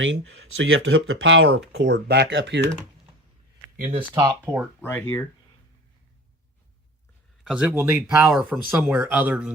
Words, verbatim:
So you have to hook the power cord back up here in this top port right here, because it will need power from somewhere other than